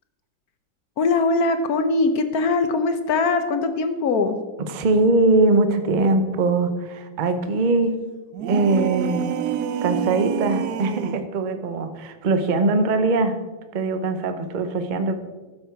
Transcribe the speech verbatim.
Hola, hola, Connie, ¿qué tal? ¿Cómo estás? ¿Cuánto tiempo? Sí, mucho tiempo. Aquí, eh, cansadita. Estuve como flojeando en realidad. Te digo cansada, pero estuve flojeando.